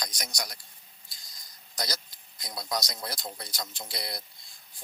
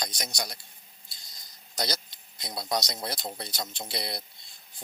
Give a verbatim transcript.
提升實力。第一，平民百姓為咗逃避沉重嘅